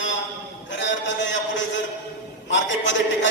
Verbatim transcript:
खऱ्या अर्थाने यापुढे जर मार्केटमध्ये टिकायचं